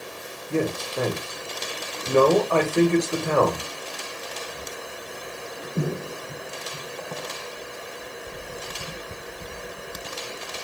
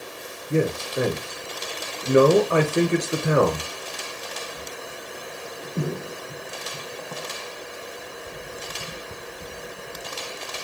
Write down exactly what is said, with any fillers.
Yes, thanks. No, I think it's the pound.